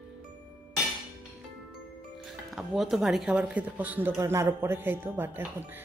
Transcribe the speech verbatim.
আব্বুও তো ভারী খাবার খেতে পছন্দ করে না, আরও পরে খাইতো, বাট এখন